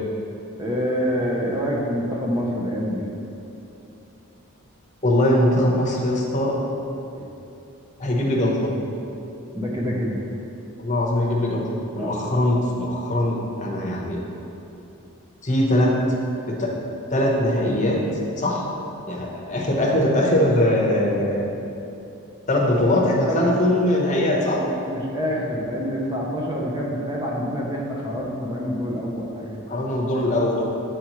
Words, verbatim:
ايه رايك في منتخب مصر الايام دي؟ والله منتخب مصر يا اسطى هيجيب لي جلطه. ده كده كده. والله العظيم هيجيب لي جلطه مؤخرا مؤخرا. انا يعني في ثلاث ثلاث نهائيات صح؟ يعني اخر اخر اخر ثلاث بطولات احنا طلعنا فيهم نهائيات صح؟ مش اخر، لان ال تسعتاشر اللي كانت بتلعب عندنا دي احنا خرجنا من الدور الاول. خرجنا من الدور الاول